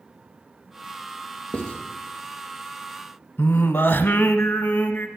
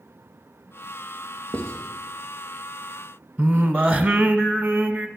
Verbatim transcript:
Bah